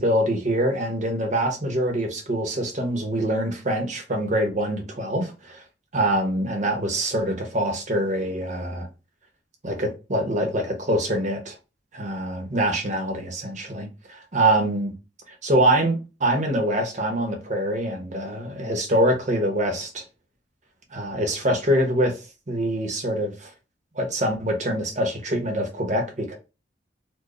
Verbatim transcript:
ability here, and in the vast majority of school systems, we learned French from grade one to twelve, um, and that was sort of to foster a uh, like a like like a closer knit uh, nationality, essentially. Um, so I'm I'm in the West. I'm on the prairie, and uh, historically, the West uh, is frustrated with the sort of what some would term the special treatment of Quebec, because